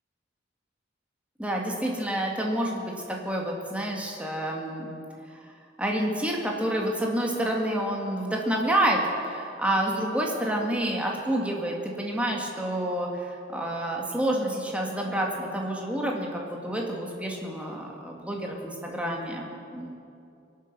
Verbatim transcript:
Да, действительно, это может быть такой вот, знаешь, эм, ориентир, который вот с одной стороны он вдохновляет, а с другой стороны отпугивает. Ты понимаешь, что, а, сложно сейчас добраться до того же уровня, как вот у этого успешного, а, блогера в "Инстаграме". М.